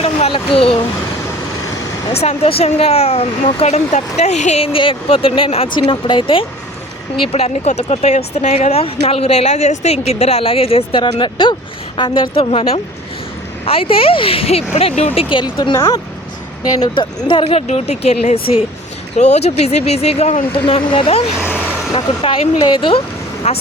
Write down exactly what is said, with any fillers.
వాళ్ళకు సంతోషంగా మొక్కడం తప్పితే ఏం చేయకపోతుండే నా చిన్నప్పుడైతే. ఇప్పుడు అన్నీ కొత్త కొత్తవి వస్తున్నాయి కదా, నలుగురు ఎలా చేస్తే ఇంకిద్దరు అలాగే చేస్తారు అన్నట్టు అందరితో మనం. అయితే ఇప్పుడే డ్యూటీకి వెళ్తున్నా. నేను తొందరగా డ్యూటీకి వెళ్ళేసి రోజు బిజీ బిజీగా ఉంటున్నాను కదా, నాకు టైం లేదు.